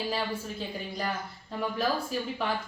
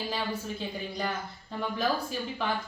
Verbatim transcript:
என்ன அப்படின்னு சொல்லி கேட்குறீங்களா? நம்ம ப்ளவுஸ் எப்படி பார்த்து